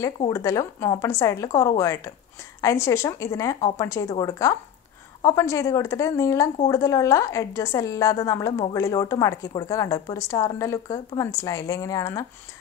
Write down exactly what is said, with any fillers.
കൂടുതലും ഓപ്പൺ സൈഡിൽ കുറവുമായിട്ട്. അതിനുശേഷം ഇതിനെ ഓപ്പൺ ചെയ്ത് കൊടുക്കാം. ഓപ്പൺ ചെയ്ത് കൊടുത്തിട്ട് നീളം കൂടുതലുള്ള എഡ്ജസ് അല്ലാതെ നമ്മൾ മുകളിലോട്ട് മടക്കി കൊടുക്കുക. കണ്ടോ, ഇപ്പോൾ ഒരു സ്റ്റാറിൻ്റെ ലുക്ക് ഇപ്പോൾ മനസ്സിലായില്ലേ എങ്ങനെയാണെന്ന്.